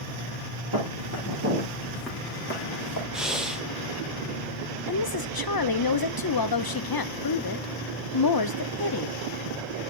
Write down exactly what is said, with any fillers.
And Missus Charlie knows it too, although she can't prove it. More's the pity.